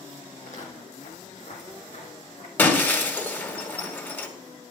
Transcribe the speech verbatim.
(no speech)